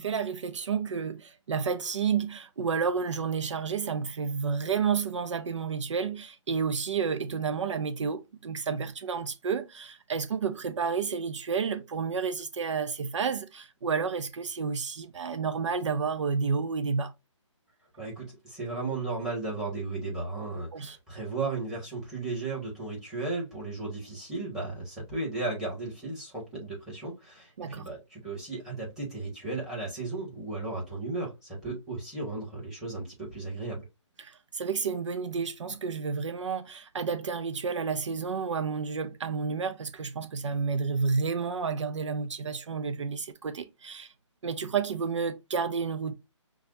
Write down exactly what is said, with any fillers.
Fais la réflexion que la fatigue ou alors une journée chargée, ça me fait vraiment souvent zapper mon rituel et aussi, heu, étonnamment la météo, donc ça me perturbe un petit peu. Est-ce qu'on peut préparer ces rituels pour mieux résister à ces phases? Ou alors est-ce que c'est aussi, bah, normal d'avoir, heu, des hauts et des bas? Ouais, écoute, c'est vraiment normal d'avoir des hauts et des bas, hein. Oui, Prévoir une version plus légère de ton rituel pour les jours difficiles, bah, ça peut aider à garder le fil sans te mettre de pression. Et puis, d'accord. bah, tu peux aussi adapter tes rituels à la saison ou alors à ton humeur. Ça peut aussi rendre les choses un petit peu plus agréables. C'est vrai que c'est une bonne idée. Je pense que je vais vraiment adapter un rituel à la saison ou à mon job à mon humeur parce que je pense que ça m'aiderait vraiment à garder la motivation au lieu de le laisser de côté. Mais tu crois qu'il vaut mieux garder une routine